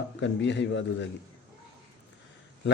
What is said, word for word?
ꯀꯟꯕꯤ ꯍꯩꯕ ꯑꯗꯨꯗꯒꯤ